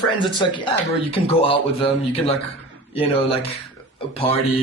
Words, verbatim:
friends, it's like, yeah, bro, you can go out with them, you can like, you know, like party.